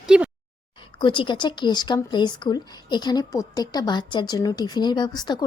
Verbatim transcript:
কচি কাঁচা ক্রেশ কাম play school, এখানে প্রত্যেকটা বাচ্চার জন্য টিফিনের ব্যবস্থা